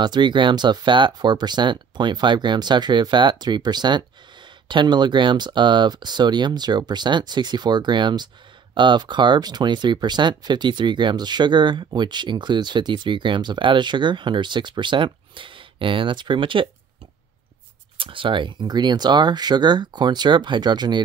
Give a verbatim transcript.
Uh, three grams of fat, four percent, zero point five grams saturated fat, three percent, ten milligrams of sodium, zero percent, sixty-four grams of carbs, twenty-three percent, fifty-three grams of sugar, which includes fifty-three grams of added sugar, one hundred six percent, and that's pretty much it. Sorry, ingredients are sugar, corn syrup, hydrogenated